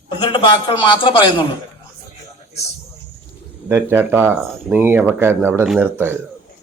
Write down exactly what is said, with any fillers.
എന്നിട്ട് വാക്കുകൾ മാത്രമേ പറയുന്നുള്ളൂ. ചേട്ടാ നീ അവക്കെ അവിടെ നിർത്തരുത്.